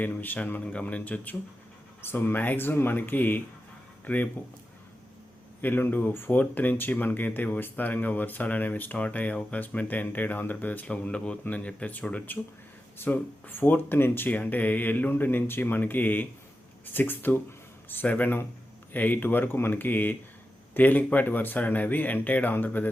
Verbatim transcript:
దీని విషయాన్ని మనం గమనించవచ్చు. సో మ్యాక్సిమం మనకి రేపు ఎల్లుండి ఫోర్త్ నుంచి మనకైతే విస్తారంగా వర్షాలు అనేవి స్టార్ట్ అయ్యే అవకాశం అయితే ఎంటైర్ ఆంధ్రప్రదేశ్లో ఉండబోతుందని చెప్పేసి చూడొచ్చు. సో ఫోర్త్ నుంచి అంటే ఎల్లుండి నుంచి మనకి సిక్స్త్ సెవెన్ ఎయిట్ వరకు మనకి తేలికపాటి వర్షాలు అనేవి ఎంటైర్ ఆంధ్రప్రదేశ్